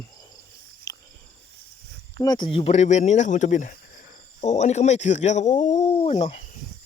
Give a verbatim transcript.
น่าจะอยู่บริเวณนี้นะคุณผู้ชมบินโอ้อันนี้ก็ไม่ถึกแล้วครับโอ้เนาะ